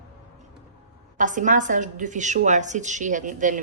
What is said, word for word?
Pasi masa është dy fishuar siç shihet dhe në